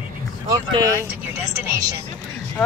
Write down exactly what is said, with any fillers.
Okay. You've arrived at your destination.